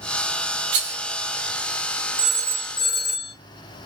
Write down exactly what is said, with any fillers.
(no speech)